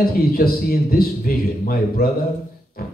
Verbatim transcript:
He's just seeing this vision, my brother